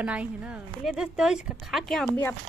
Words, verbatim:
बनाई है ना। चलिए दोस्तों इसका खा के हम भी आप